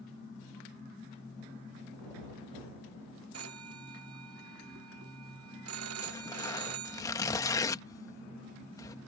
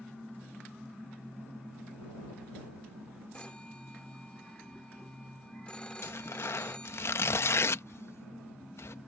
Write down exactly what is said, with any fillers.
(no speech)